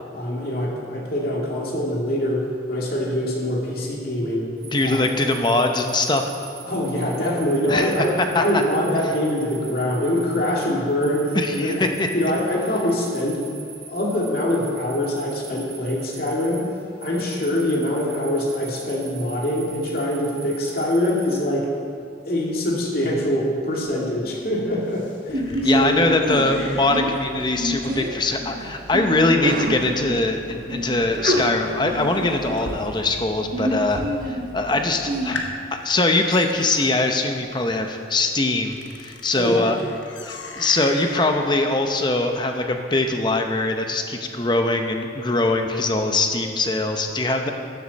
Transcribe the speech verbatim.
Um, you know, I, I played it on console, and then later when I started doing some more P C gaming. Do you like do the mods and stuff? Oh yeah, definitely. No, I, I would want that game into the ground. It would crash and burn. And, you know, I, I probably spent of the amount of hours I've spent playing Skyrim. I'm sure the amount of hours I've spent modding and trying to fix Skyrim is like a substantial percentage. Yeah, I know that the modding community is super big for Skyrim. I really need to get into into Skyrim. I, I want to get into all the Elder Scrolls, but uh, I just... So you play P C, I assume you probably have Steam. So uh, so you probably also have like a big library that just keeps growing and growing because of all the Steam sales. Do you have that?